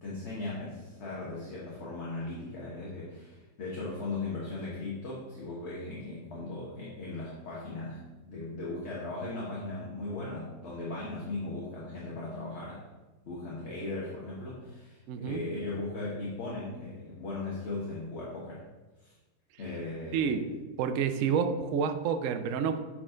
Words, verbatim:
te enseña a pensar de cierta forma analítica. De, de hecho, los fondos de inversión de cripto, si vos ves en, en, cuando, en, en las páginas de, de búsqueda de trabajo, hay una página muy buena donde Binance mismo buscan gente para trabajar, buscan traders, por ejemplo. Uh-huh. eh, ellos buscan y ponen eh, buenos skills en jugar póker. Eh, sí, porque si vos jugás póker, pero no